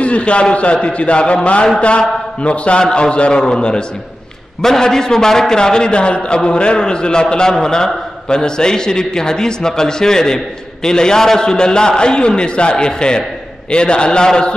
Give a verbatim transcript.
خیال ساتي چې داغه مال ته نقصان او ضرر ونه رسي. بل حدیث مبارک کې راغلی د حضرت ابو هريره رضی الله تعالی عنہ په نسائی شریف کې حدیث نقل شوی دی. قیل یا رسول الله ای النساء خیر، اے دا الله رسول